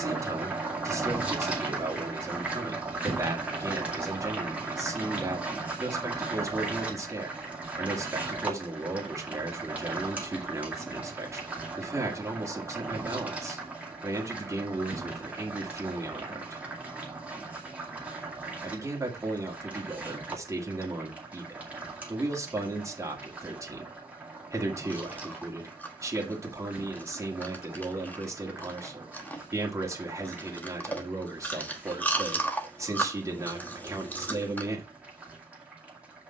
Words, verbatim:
same time, to stay fixated about what is uncommon, the that and is ungenuine, seeing that no spectacle is worthy of its stare. Are no spectacles in the world which merits were generally too pronounced an inspection. In fact, it almost upset my balance, but I entered the game rooms with an angry feeling at my heart. I began by pulling out fifty Gulden and staking them on eBay. The wheel spun and stopped at thirteen. Hitherto, I concluded, she had looked upon me in the same light that the old Empress did upon her son, the Empress who hesitated not to unrobe herself before her slave, since she did not count the slave a man.